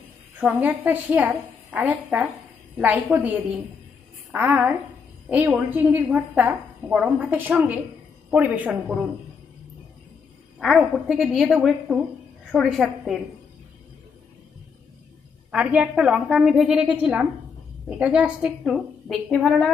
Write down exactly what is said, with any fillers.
সঙ্গে একটা শেয়ার আর একটা লাইকও দিয়ে দিন। আর এই ওল চিংড়ির ভর্তা গরম ভাতের সঙ্গে পরিবেশন করুন। আর ওপর থেকে দিয়ে দেবো একটু সরিষার তেল। আর যে একটা লঙ্কা আমি ভেজে রেখেছিলাম, এটা জাস্ট একটু দেখতে ভালো লাগে।